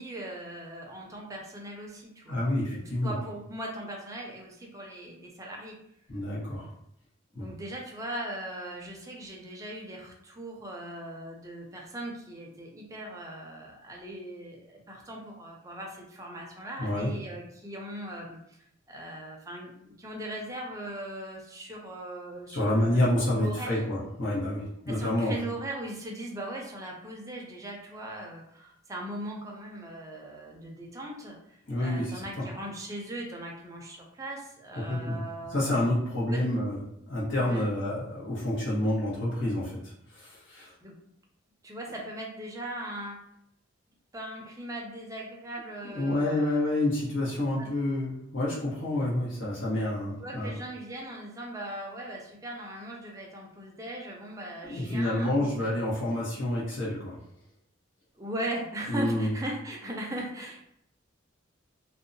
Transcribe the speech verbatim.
heu, en temps personnel aussi, tu vois? Ah oui, Soit effectivement. pour moi, temps personnel et aussi pour les les salariés. D'accord. Mmh. Donc déjà, tu vois, heu, je sais que j'ai déjà eu des retours, heu, de personnes qui étaient hyper, heu, allées partant pour, heu, pour avoir cette formation-là Ouais. et heu, qui ont, hem, heu, enfin, qui ont des réserves, heu, sur, heu, Sur sur la manière dont ça va être fait, l'horaire. quoi. Ouais, bah, oui, Bah, sur le notamment créneau horaire où ils se disent: «Bah, ouais, sur la pause déj, déjà, tu vois, heu, c'est un moment quand même, heu, de détente». Oui, oui, Heu, tu c'est en as qui certain. rentrent chez eux et tu en as qui mangent sur place. Complètement. Ça, c'est un autre Heu, problème, heu, interne, ouais. heu, à au fonctionnement de l'entreprise, en fait. Donc, tu vois, ça peut mettre déjà un pas un climat désagréable, Ouais, ouais, heu, ouais, une situation un ça peu ouais, je comprends, ouais, ouais, ça ça met un tu vois, que les un gens, ils viennent en disant: «Bah, ouais, bah, super, normalement, je devais être en pause déj, bon, bah, je Et viens, finalement, je vais aller en formation Excel, quoi. Ouais. Mmh.